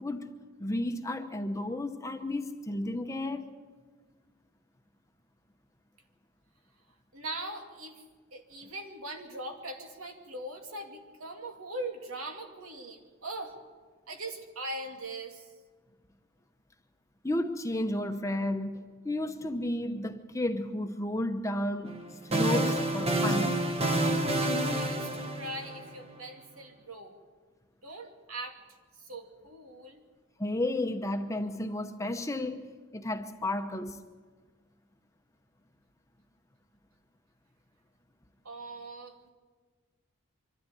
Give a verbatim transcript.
would reach our elbows and we still didn't care. Now, if even one drop touches my clothes, I become a whole drama queen. Oh, I just iron this. You change, old friend. You used to be the kid who rolled down slopes for fun. And you used to cry if your pencil broke. Don't act so cool. Hey, that pencil was special. It had sparkles. Uh,